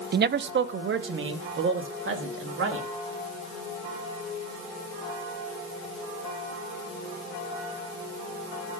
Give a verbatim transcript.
He never spoke a word to me but what was pleasant and right.